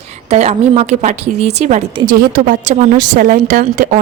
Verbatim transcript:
তাই আমি মাকে পাঠিয়ে দিয়েছি বাড়িতে। যেহেতু বাচ্চা মানুষ স্যালাইন টানতে